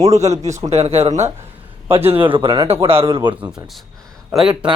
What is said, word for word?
మూడు కలిపి తీసుకుంటే కనుక ఎవరన్నా పద్దెనిమిది వేల రూపాయలు అంటే కూడా ఆరు వేలు పడుతుంది ఫ్రెండ్స్. అలాగే